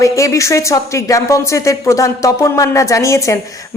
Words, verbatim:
এ বিষয়ে ছত্রিশ গ্রাম পঞ্চায়েতের প্রধান তপন মান্না জানিয়েছেন,